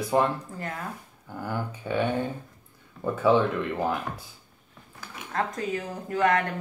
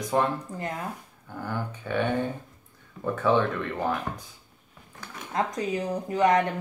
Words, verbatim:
This one? Yeah. Okay. What color do we want? Up to you. You are the